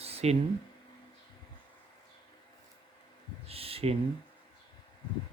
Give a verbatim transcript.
scene Shin